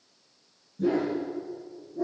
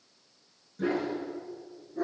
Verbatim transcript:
(no speech)